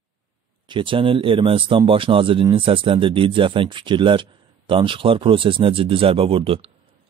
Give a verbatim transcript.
Keçən il Ermənistan Baş Nazirliyinin səsləndirdiyi cəfəng fikirlər danışıqlar prosesinə ciddi zərbə vurdu.